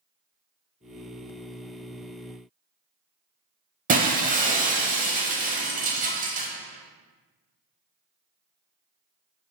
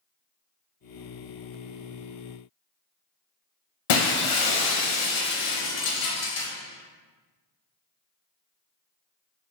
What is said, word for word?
(no speech)